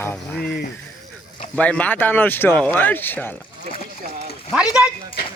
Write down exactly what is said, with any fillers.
ভাই মাথা নষ্ট।